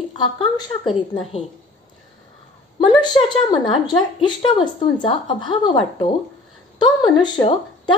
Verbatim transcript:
आकांक्षा करीत नाही. मनुष्याच्या मनात ज्या इष्ट वस्तूंचा अभाव वाटतो तो मनुष्य त्या